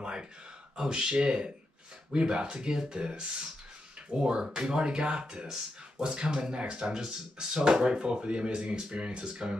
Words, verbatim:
I'm like, oh shit, we about to get this. Or we've already got this. What's coming next? I'm just so grateful for the amazing experiences coming